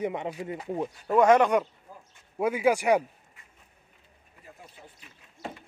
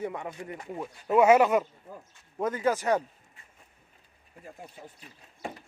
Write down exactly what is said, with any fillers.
ما عرف لي القوه. هو حال اخضر وهذه الكاس شحال؟ هذه عطاو تسعة وستين.